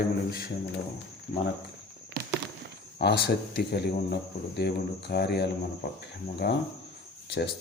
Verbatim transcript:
దేవుని విషయంలో మనకు ఆసక్తి కలిగి ఉన్నప్పుడు దేవుడు కార్యాలు మన పక్షముగా చేస్తాడు.